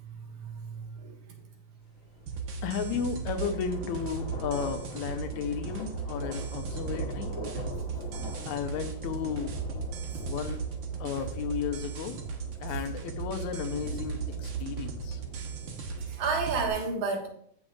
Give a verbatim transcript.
Have you ever been to a planetarium or an observatory? I went to one a few years ago and it was an amazing experience. I haven't, but